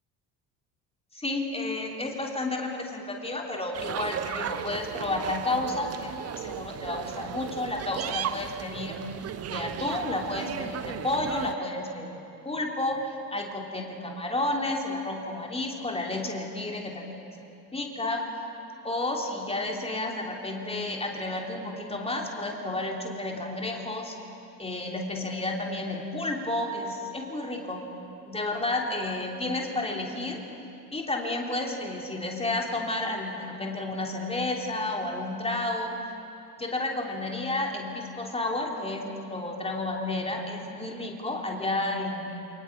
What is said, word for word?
Sí, eh, es bastante representativa, pero igual te digo, puedes probar la causa y seguro te va a gustar mucho. La causa la puedes pedir de atún, la puedes pedir de pollo, la puedes pedir de pulpo, hay cóctel de camarones, el rojo marisco, la leche de tigre que también es muy rica. O si ya deseas de repente atreverte un poquito más, puedes probar el chupe de cangrejos, eh, la especialidad también del pulpo, es, es muy rico. De verdad, eh, tienes para elegir y también pues eh, si deseas tomar al- de repente alguna cerveza o algún trago, yo te recomendaría el pisco sour, que es nuestro trago bandera, es muy rico allá en